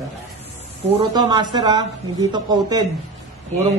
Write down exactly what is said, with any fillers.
Puro to master ha, hindi to coated. Purong